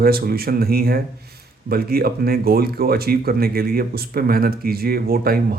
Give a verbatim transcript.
वह सोल्यूशन नहीं है, बल्कि अपने गोल को अचीव करने के लिए उस पर मेहनत कीजिए। वो टाइम